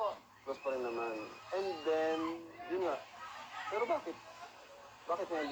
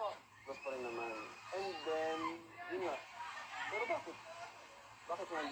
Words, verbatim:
Close pa rin naman. And then, yun nga. Pero bakit? Bakit nga